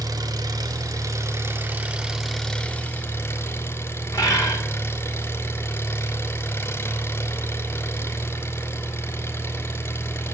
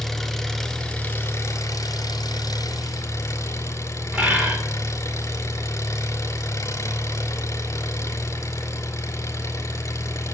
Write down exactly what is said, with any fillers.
(no speech)